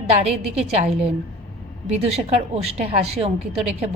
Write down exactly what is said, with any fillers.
দ্বারের দিকে চাইলেন। বিধুশেখর ওষ্ঠে হাসি অঙ্কিত রেখে